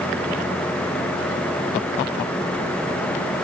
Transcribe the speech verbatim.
(no speech)